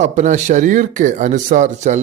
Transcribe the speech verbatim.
अपना शरीर के अनुसार चल